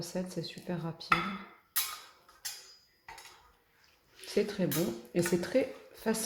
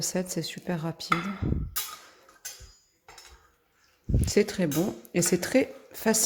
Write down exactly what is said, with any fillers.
C'est super rapide. C'est très bon et c'est très facile.